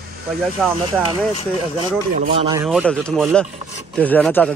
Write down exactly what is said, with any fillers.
भाई शाम का टाइम है, अस ना रोटियां लवान आए हैं होटल च मुल, ते ना चाचा